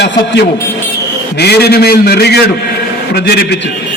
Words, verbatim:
അസത്യവും നേരിനുമേൽ നെറികേടും പ്രചരിപ്പിച്ച്